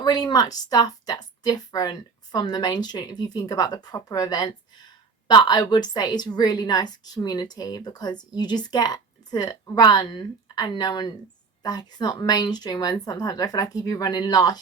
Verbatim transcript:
really much stuff that's different from the mainstream if you think about the proper events. But I would say it's really nice community because you just get to run and no one's like, it's not mainstream when sometimes I feel like if you run in last